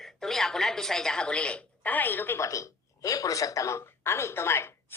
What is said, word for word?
তুমি আপনার বিষয়ে যাহা বলিলে তাহা এইরূপে বটে। হে পুরুষোত্তম, আমি তোমার